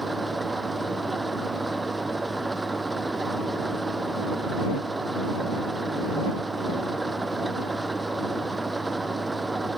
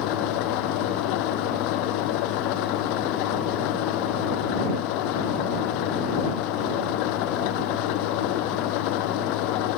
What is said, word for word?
(no speech)